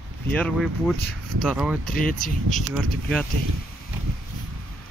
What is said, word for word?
Первый путь, второй, третий, четвертый, пятый.